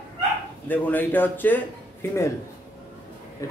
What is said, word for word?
দেখুন এইটা হচ্ছে ফিমেল।